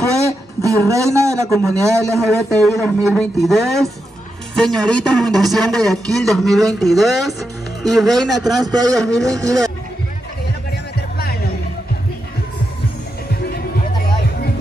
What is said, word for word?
fue Virreina de la Comunidad L G B T I dos mil veintidós, Señorita Fundación Guayaquil dos mil veintidós y Reina Trans P dos mil veintidós.